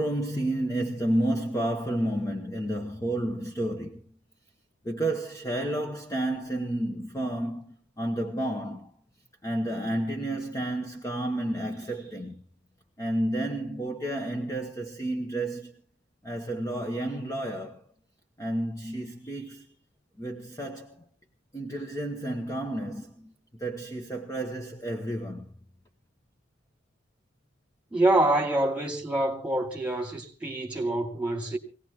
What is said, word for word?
Room scene is the most powerful moment in the whole story because Shylock stands in firm on the bond and the Antonio stands calm and accepting. And then Portia enters the scene dressed as a law- young lawyer and she speaks with such intelligence and calmness that she surprises everyone. Yeah, I always love Portia's speech about mercy.